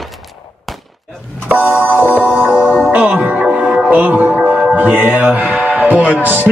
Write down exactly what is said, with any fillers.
Oh, oh, yeah. One, two.